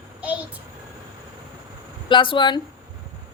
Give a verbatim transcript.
eight. Plus one.